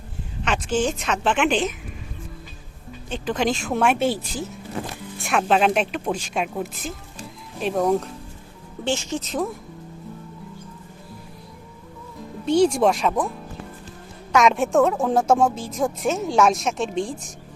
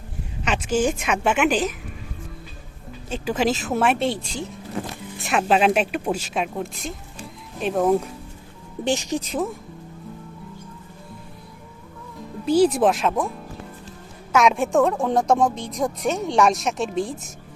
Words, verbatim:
আজকে ছাদ বাগানে একটুখানি সময় পেয়েছি, ছাদ বাগানটা একটু পরিষ্কার করছি এবং বেশ কিছু বীজ বসাবো। তার ভেতর অন্যতম বীজ হচ্ছে লাল শাকের বীজ।